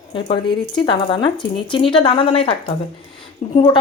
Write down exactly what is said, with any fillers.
এরপরে দিয়ে দিচ্ছি দানা দানা চিনি। চিনিটা দানা দানাই থাকতে হবে, গুঁড়োটা